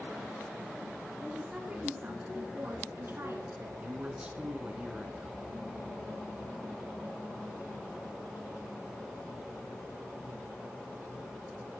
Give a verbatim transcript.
Maybe something was something before it was tired. You were at school a year ago.